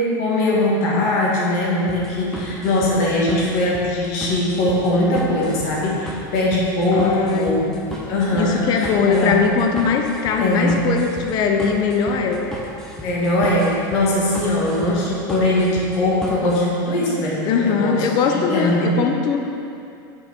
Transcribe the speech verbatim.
Come à vontade, né, não tem que nossa, daí a gente foi a gente colocou muita coisa, sabe, pé de porco Isso aham. que é bom, e pra mim quanto mais carne, mais É. coisa que tiver ali, melhor é. Melhor é. Nossa, assim, ó, eu gosto de orelha de porco, eu gosto de tudo isso, né. Eu Aham. gosto Eu gosto também, eu como tudo.